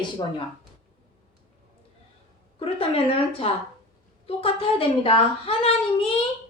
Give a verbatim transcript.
이십 원이요. 그렇다면은 자 똑같아야 됩니다. 하나님이